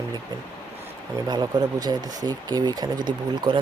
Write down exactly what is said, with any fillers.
লিখবেন। আমি ভালো করে বুঝাই দিচ্ছি, কেউ এখানে যদি ভুল করেন